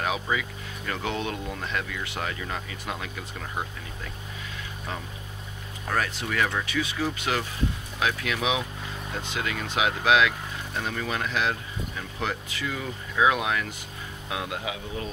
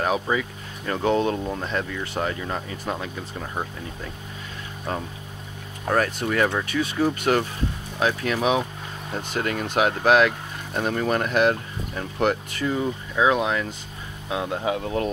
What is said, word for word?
outbreak, you know, go a little on the heavier side. You're not, it's not like it's going to hurt anything. Um, Alright, so we have our two scoops of I P M O that's sitting inside the bag, and then we went ahead and put two airlines uh, that have a little